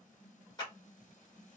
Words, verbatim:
(no speech)